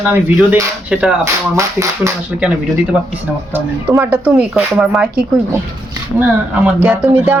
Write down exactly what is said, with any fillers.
আমি ভিডিও দেই না সেটা আপনি আমার মা থেকে শুনে আসলে কেন ভিডিও দিতে পারতেছ না বর্তমানে তোমারটা তুমি কও তোমার মা কি কইবো না আমার মা তুমি দাও